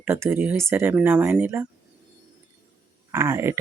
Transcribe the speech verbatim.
তৈরি হয়েছে আর আমি নামায় নিলাম। আর এটা